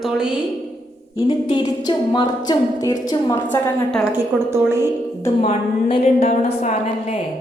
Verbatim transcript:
കൊടുത്തോളി. ഇനി തിരിച്ചും മറിച്ചും തിരിച്ചും മറിച്ചൊക്കെ അങ്ങോട്ട് ഇളക്കി കൊടുത്തോളി. ഇത് മണ്ണിലുണ്ടാവുന്ന സാധനമല്ലേ.